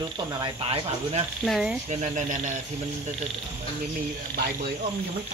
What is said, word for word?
ต้นอะไรตายเปล่าดูนะไหนนั่นนั่นนั่นที่มันมันมีใบเบยอ้อมยังไม่